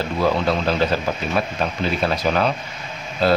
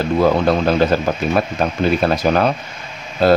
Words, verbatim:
dua Undang-Undang Dasar empat puluh lima tentang Pendidikan Nasional